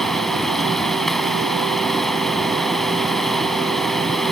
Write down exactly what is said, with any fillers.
(no speech)